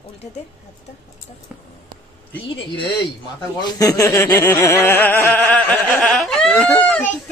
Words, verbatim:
উল্টে দে হাতটা হাতটা কি রে মাথা গরম করে